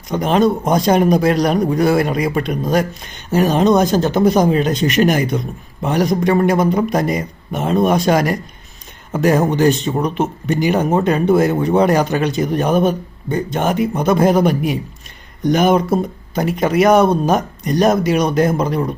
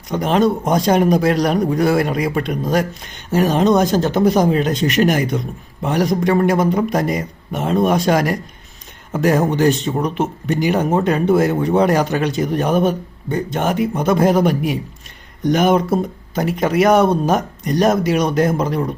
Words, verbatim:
നാണുവാശാൻ എന്ന പേരിലാണ് ഗുരുദേവൻ അറിയപ്പെട്ടിരുന്നത്. അങ്ങനെ നാണുവാശാൻ ചട്ടമ്പിസ്വാമിയുടെ ശിഷ്യനായി തീർന്നു. ബാലസുബ്രഹ്മണ്യ മന്ത്രം തന്നെ നാണുവാശാന് അദ്ദേഹം ഉപദേശിച്ചു കൊടുത്തു. പിന്നീട് അങ്ങോട്ട് രണ്ടുപേരും ഒരുപാട് യാത്രകൾ ചെയ്തു. ജാതമ ജാതി മതഭേദമന്യേ എല്ലാവർക്കും തനിക്കറിയാവുന്ന എല്ലാ വിദ്യകളും അദ്ദേഹം പറഞ്ഞു കൊടുത്തു.